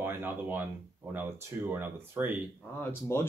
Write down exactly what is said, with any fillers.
buy another one or another two or another three. Ah, it's modular.